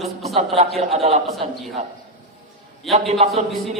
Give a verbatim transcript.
Pesan terakhir adalah pesan jihad. Yang dimaksud di sini